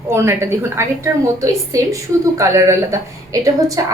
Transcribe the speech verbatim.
ওড়নাটা দেখুন আগেরটার মতোই সেম, শুধু কালার আলাদা। এটা হচ্ছে